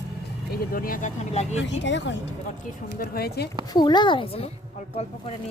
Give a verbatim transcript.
এই যে ধনিয়া গাছ আমি লাগিয়েছি, দেখো কি সুন্দর হয়েছে, ফুলও ধরেছে। অল্প অল্প করে